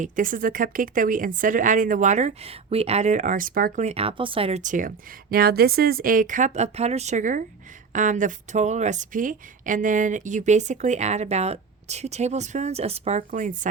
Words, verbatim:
This is the cupcake that we, instead of adding the water, we added our sparkling apple cider to. Now this is a cup of powdered sugar, um, the total recipe, and then you basically add about two tablespoons of sparkling cider.